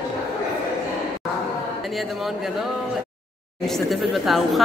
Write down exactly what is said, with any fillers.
אני אדמון גלור, משתתפת בתערוכה.